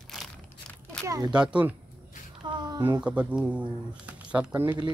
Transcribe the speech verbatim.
ये दातुन मुंह का बदबू साफ करने के लिए